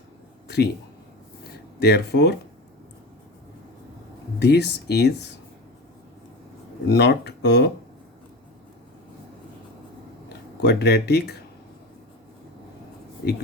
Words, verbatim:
three. Therefore, this is not a quadratic